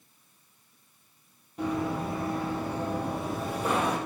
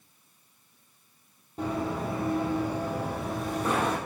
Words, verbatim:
(no speech)